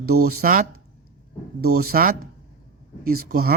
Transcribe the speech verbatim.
दो सात दो सात इसको हम